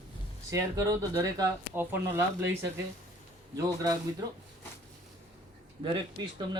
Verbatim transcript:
Share કરો તો દરેક આ ઓફરનો લાભ લઈ શકે. જો ગ્રાહક મિત્રો, દરેક પીસ તમને